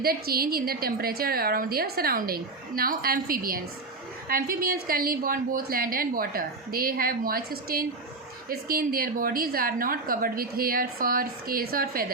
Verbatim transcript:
the change in the temperature around their surrounding. Now amphibians. Amphibians can live on both land and water. They have moist skin. Their bodies are not covered with hair, fur, scales or feathers.